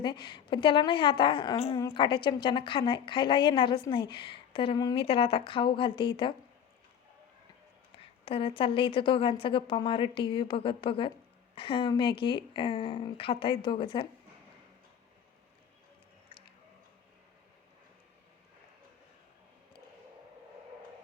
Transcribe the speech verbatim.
नाही, पण त्याला नाही आता काट्या चमच्यानं खाना खायला येणारच नाही. तर मग मी त्याला आता खाऊ घालते इथं. तर चाललं इथं दोघांचा गप्पा मारत टी व्ही बघत बघत मॅगी खात आहेत दोघंजण.